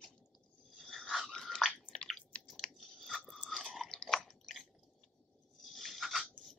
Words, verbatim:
(no speech)